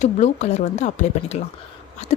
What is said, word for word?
Blue colour வந்து apply பண்ணிக்கலாம். அது